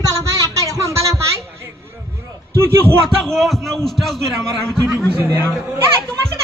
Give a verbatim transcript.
বালা পায় আটটা এরকম বালা পায় তুই কি কথা কস না উস্তাদ ধরে আমার আমি তুই বুঝি না